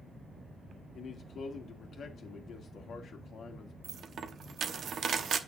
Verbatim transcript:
He needs clothing to protect him against the harsher climates.